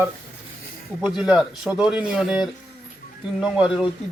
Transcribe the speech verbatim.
উপজেলার সদর ইউনিয়নের তিন নং ওয়ার্ডের ঐতিহ্য